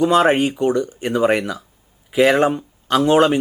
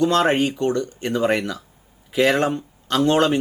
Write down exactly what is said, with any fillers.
കുമാർ അഴീക്കോട് എന്ന് പറയുന്ന കേരളം അങ്ങോളം